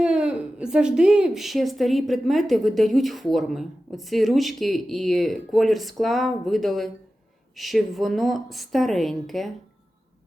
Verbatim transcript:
Завжди ще старі предмети видають форми. Оці ручки і колір скла видали, що воно стареньке.